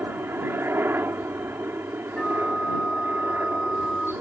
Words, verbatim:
(no speech)